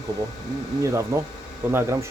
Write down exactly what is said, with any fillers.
bo niedawno, to nagram się.